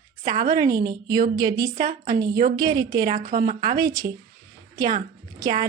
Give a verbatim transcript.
સાવરણીને યોગ્ય દિશા અને યોગ્ય રીતે રાખવામાં આવે છે ત્યાં ક્યારે